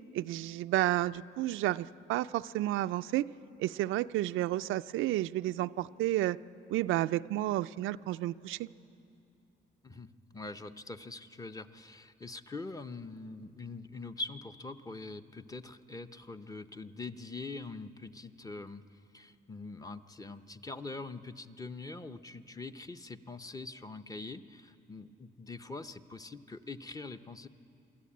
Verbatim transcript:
et que j ben, du coup, j'arrive pas forcément à avancer et c'est vrai que je vais ressasser et je vais les emporter, heu, oui, bah, avec moi au final quand je vais me coucher. Mmh mh. Ouais, je vois tout à fait ce que tu veux dire. Est-ce que, hem, une une option pour toi pourrait peut-être être de te dédier une petite, hem, une un petit un petit quart d'heure, une petite demi heure où tu tu écris ces pensées sur un cahier? Mmh, des fois, c'est possible que écrire les pensées